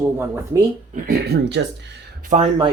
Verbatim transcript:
one with me. Just find my